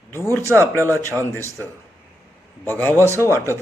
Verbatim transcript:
दूरचं आपल्याला छान दिसतं, बघावंसं वाटत